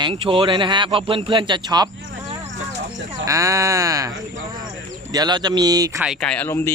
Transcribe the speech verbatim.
แผงโชว์เลยนะฮะเพราะเพื่อนๆจะช็อปอ่าเดี๋ยวเราจะมีไข่ไก่อารมณ์ดี